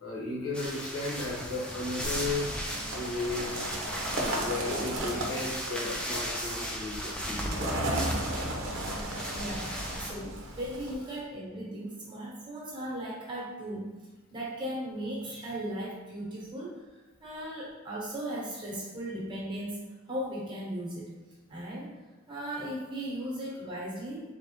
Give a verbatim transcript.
Uh, you can understand that the another way where it impacts the smartphones is the Yeah. So when we look at everything, smartphones are like a tool that can make a life beautiful and also has stressful dependence how we can use it. And uh, if we use it wisely,